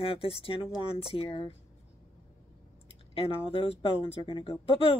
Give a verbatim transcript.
I have this Ten of Wands here. And all those bones are going to go boom, boom.